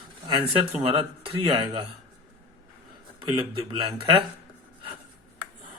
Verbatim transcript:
Answer तुम्हारा three आएगा, fill up the blank है।